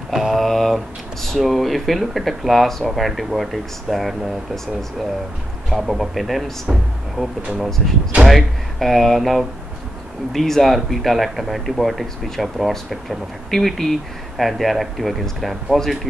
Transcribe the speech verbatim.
Uh, so if we look at the class of antibiotics, then uh, this is uh, carbapenems. I hope the pronunciation is right. Uh, now these are beta-lactam antibiotics, which have broad spectrum of activity, and they are active against gram positive